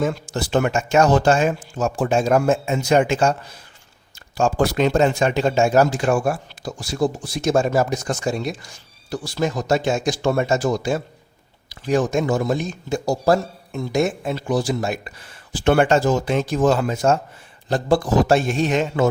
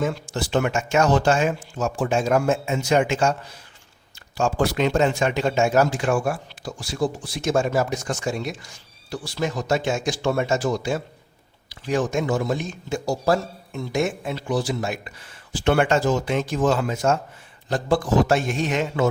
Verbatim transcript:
में। तो स्टोमेटा क्या होता है वो आपको डायग्राम में एनसीईआरटी का, तो आपको स्क्रीन पर एनसीईआरटी का डायग्राम दिख रहा होगा, तो उसी को उसी के बारे में आप डिस्कस करेंगे। तो उसमें होता क्या है कि स्टोमेटा जो होते हैं ये होते हैं normally they open in day and close in night. Stomata जो होते हैं कि वो हमेशा लगभग होता यही है